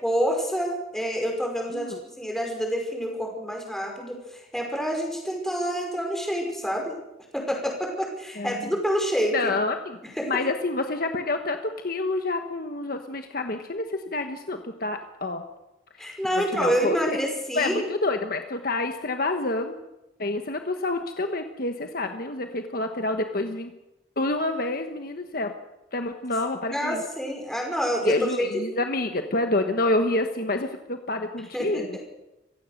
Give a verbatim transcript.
força, é, eu tô vendo já, tipo assim, ele ajuda a definir o corpo mais rápido. É pra gente tentar entrar no shape, sabe? É tudo pelo shape. Não, mas assim, você já perdeu tanto quilo já com os outros medicamentos, não tinha necessidade disso não, tu tá, ó. Não, então, eu emagreci. É muito doido, mas tu tá extravasando. Pensa na tua saúde também, porque você sabe, né? Os efeitos colaterais depois vêm tudo uma vez, menina do céu. Tu é muito nova, parece. Ah, sim. Ah, não, eu, eu tô muito... Amiga, tu é doida. Não, eu ri assim, mas eu fico preocupada contigo.